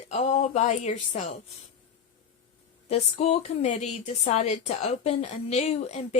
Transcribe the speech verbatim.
all by yourself. The school committee decided to open a new and big